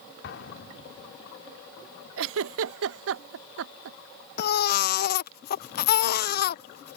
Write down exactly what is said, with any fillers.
(no speech)